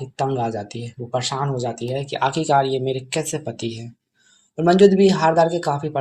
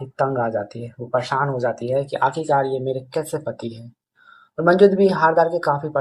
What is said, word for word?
तंग आ जाती है, वो परेशान हो जाती है कि आखिरकार ये मेरे कैसे पति हैं। और मंजू भी हार-हार के काफ़ी